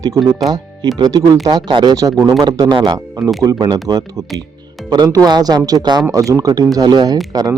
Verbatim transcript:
प्रतिकूलता ही प्रतिकूलता कार्याच्या गुणवर्धनाला अनुकूल बनवत होती. परंतु आज आमचे काम अजून कठीण झाले आहे, कारण